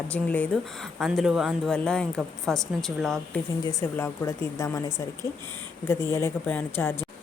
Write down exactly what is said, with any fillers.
Charging లేదు అందులో అందువల్ల ఇంకా ఫస్ట్ నుంచి వ్లాగ్ టిఫిన్ చేసే వ్లాగ్ కూడా తీద్దామనేసరికి ఇంకా తీయలేకపోయాను. ఛార్జింగ్